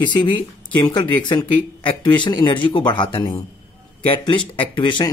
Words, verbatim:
किसी भी chemical reaction की एक्टिवेशन एनर्जी को बढ़ाता नहीं। Catalyst activation